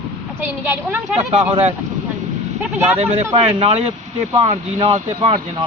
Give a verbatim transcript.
ਅੱਛਾ ਜੀ ਨਜਾਇਜ਼ ਉਹਨਾਂ ਨੂੰ ਛੱਡ ਦਿੱਤਾ ਹੋ ਰਿਹਾ। ਫਿਰ ਪੰਜਾਹ ਮੇਰੇ ਭੈਣ ਨਾਲ ਤੇ ਭਾਣਜੀ ਨਾਲ ਤੇ ਭਾਣਜੇ ਨਾਲ